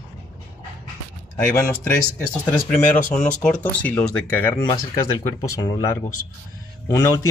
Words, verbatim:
Ahí van los tres. Estos tres primeros son los cortos y los de que agarran más cerca del cuerpo son los largos. Una última